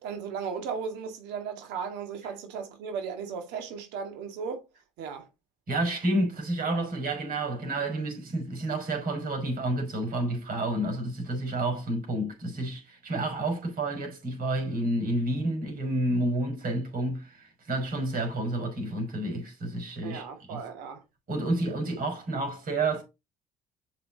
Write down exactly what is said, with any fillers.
Dann so lange Unterhosen musste die dann da tragen und so. Ich fand es total skurril, weil die eigentlich so auf Fashion stand und so. Ja. Ja, stimmt, das ist auch noch so, ja genau, genau, ja, die müssen, die sind, die sind auch sehr konservativ angezogen, vor allem die Frauen, also das, ist- das ist auch so ein Punkt. Das ist, ist mir auch aufgefallen jetzt, ich war in, in Wien im Momon-Zentrum, die sind halt schon sehr konservativ unterwegs, das ist, ist Ja, voll, krass. ja. Und, und sie, und sie achten auch sehr